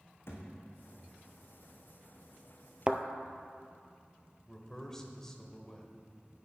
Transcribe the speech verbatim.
Reverse the silhouette.